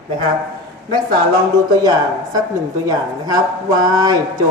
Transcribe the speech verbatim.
นะครับนักศึกษาลองดูตัวอย่างสักหนึ่งตัวอย่างนะครับ y